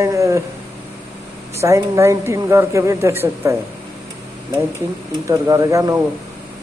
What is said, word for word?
sign nineteen करके भी देख सकते हैं, नाइनटीन इंटर करेगा ना वो